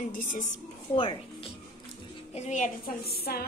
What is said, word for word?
And this is pork. Because we added some salt.